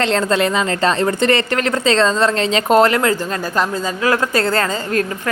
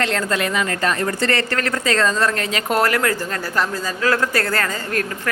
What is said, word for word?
കല്യാണ തലേന്നാണ് കേട്ടോ. ഇവിടുത്തെ ഒരു ഏറ്റവും വലിയ പ്രത്യേകത എന്ന് പറഞ്ഞു കഴിഞ്ഞാൽ കോലം എഴുതും. കണ്ടോ, തമിഴ്നാട്ടിലുള്ള പ്രത്യേകതയാണ്. വീടിൻ്റെ